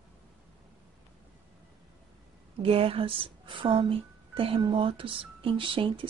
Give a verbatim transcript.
Guerras, fome, terremotos, enchentes,